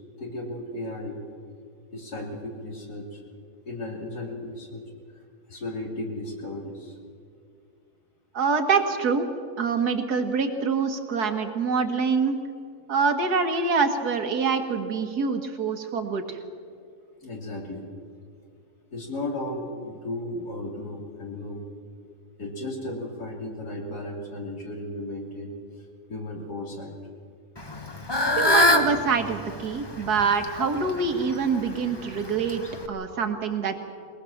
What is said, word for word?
Thinking about A I is scientific research, in scientific research, accelerating discoveries. Uh, that's true. Uh, medical breakthroughs, climate modeling. Uh, there are areas where A I could be huge force for good. Exactly. It's not all doom or gloom and gloom. It's just about finding the right balance and ensuring we maintain human oversight. Human oversight is the key, but how do we even begin to regulate uh, something that